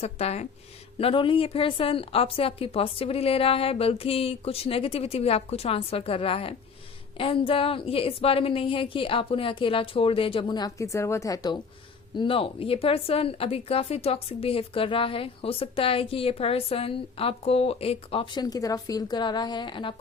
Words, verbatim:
सकता है। Not only ये पर्सन आपसे आपकी पॉजिटिविटी ले रहा है, बल्कि कुछ नेगेटिविटी भी आपको ट्रांसफर कर रहा है। एंड uh, ये इस बारे में नहीं है कि आप उन्हें अकेला छोड़ दें जब उन्हें आपकी जरूरत है तो। नो no, ये पर्सन अभी काफी टॉक्सिक बिहेव कर रहा है। हो सकता है कि ये पर्सन आपको एक ऑप्शन की तरफ फील करा रहा है एंड आपको